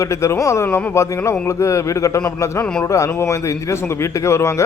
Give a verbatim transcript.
கட்டி தருவோம். அதுவும் இல்லாமல் பார்த்தீங்கன்னா உங்களுக்கு வீடு கட்டணும் அப்படின்னாச்சுன்னா நம்மளோட அனுபவம் இந்த இன்ஜினியர்ஸ் உங்கள் வீட்டுக்கே வருவாங்க.